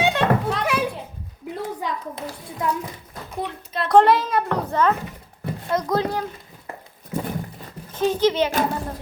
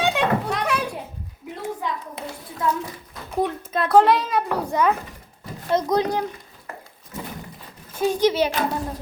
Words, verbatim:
Bluza kogoś, czy tam kurtka. Kolejna bluza. Ogólnie się zdziwię, jak ona będą